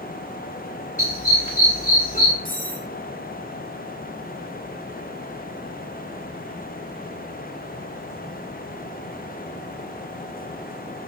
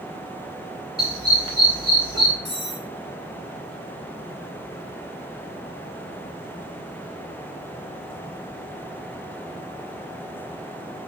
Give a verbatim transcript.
(no speech)